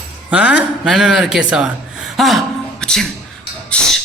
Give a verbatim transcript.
నన్ను నరికేసావా? వచ్చింది.